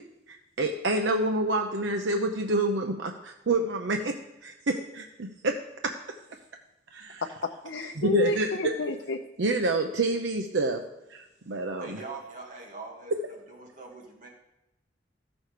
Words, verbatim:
Ain't no woman walked in there and said, "What you doing with my with my man?" You know, T V stuff. But um, hey, y'all, y'all, hey, y'all, doing stuff with your man.